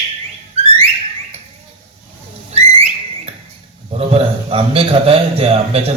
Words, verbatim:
बरोबर आहे. आंबे खाताय, त्या आंब्याच्या